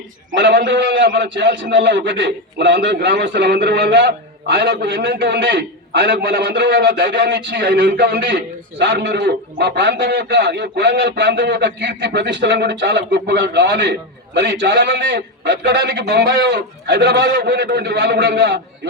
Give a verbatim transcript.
మనమందరం కూడా మనం చేయాల్సిందల్లా ఒకటి, మనమందరం గ్రామస్తులందరం కూడా ఆయనకు వెన్నంటూ ఉండి ఆయనకు మనమందరం కూడా ధైర్యాన్ని ఇచ్చి ఆయన వెనుక ఉండి, సార్ మీరు మా ప్రాంతం యొక్క ఈ కొడంగల్ ప్రాంతం యొక్క కీర్తి ప్రతిష్టలను కూడా చాలా గొప్పగా కావాలి. మరి చాలా మంది బ్రతకడానికి బొంబాయి హైదరాబాద్ లో పోయినటువంటి వాళ్ళు కూడా